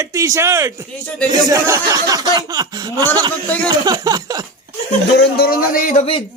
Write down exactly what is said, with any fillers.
T-shirt! T-shirt! Mura lang ng tayo. Mura lang ng tayo. Duron-duron na na eh, David.